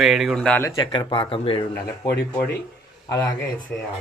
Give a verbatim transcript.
వేడిగా ఉండాలి, చక్కెర పాకం వేడి ఉండాలి. పొడి పొడి అలాగే వేసేయాలి.